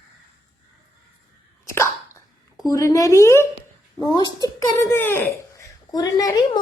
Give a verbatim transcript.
കുറുനരി മോഷ്ടിക്കരുത്. കുറുനരി